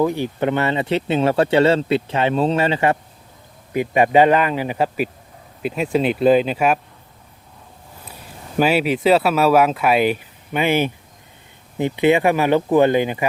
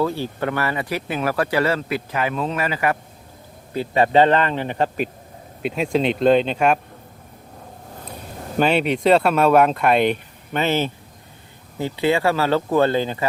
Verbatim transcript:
อีกประมาณอาทิตย์หนึ่งเราก็จะเริ่มปิดชายมุ้งแล้วนะครับปิดแบบด้านล่างเนี่ยนะครับปิดปิดให้สนิทเลยนะครับไม่ให้ผีเสื้อเข้ามาวางไข่ไม่มีเพลี้ยเข้ามารบกวนเลยนะครับ